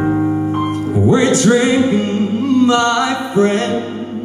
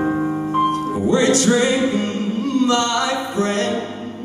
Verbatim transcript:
We're drinking, my friend.